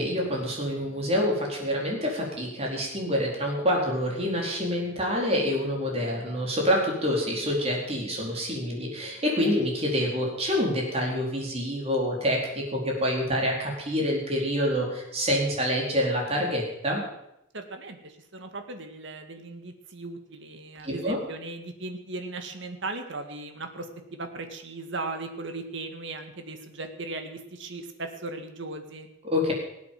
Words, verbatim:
Io quando sono in un museo faccio veramente fatica a distinguere tra un quadro rinascimentale e uno moderno, soprattutto se i soggetti sono simili. E quindi mi chiedevo, c'è un dettaglio visivo o tecnico che può aiutare a capire il periodo senza leggere la targhetta? Certamente, ci sono proprio del degli indizi utili. Ad Tipo? esempio, nei dipinti rinascimentali trovi una prospettiva precisa, dei colori tenui e anche dei soggetti realistici, spesso religiosi. Ok.